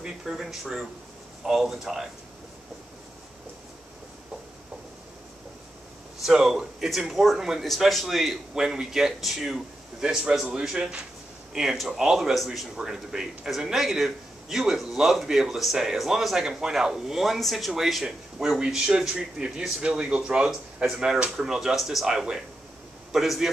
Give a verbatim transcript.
be proven true all the time. So it's important, when, especially when we get to this resolution and to all the resolutions we're going to debate. As a negative, you would love to be able to say, as long as I can point out one situation where we should treat the abuse of illegal drugs as a matter of criminal justice, I win. But as the